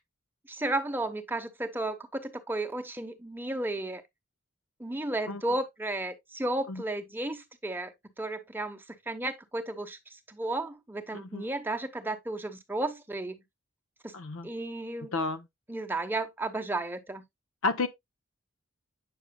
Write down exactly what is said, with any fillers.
Всё равно, мне кажется, это какой-то такой очень милый милое, Мгм. доброе, М. тёплое действие, которое прям сохраняет какое-то волшебство в этом Мгм. дне, даже когда ты уже взрослый. Сос Ага. и Да. не знаю, я обожаю это. А ты